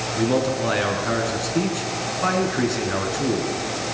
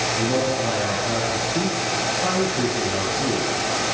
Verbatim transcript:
We multiply our parts of speech by increasing our tools.